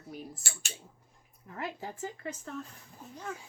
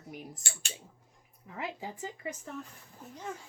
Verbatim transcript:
means something. All right, that's it, Christoph. Yeah.